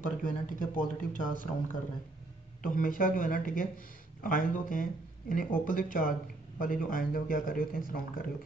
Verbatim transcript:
पर जो है ना ठीक है पॉजिटिव चार्ज सराउंड कर रहा है। तो हमेशा जो है ना ठीक है आयंस होते हैं इन्हें ऑपोजिट चार्ज वाले जो आयंस है वो क्या कर रहे होते हैं, सराउंड कर रहे होते हैं।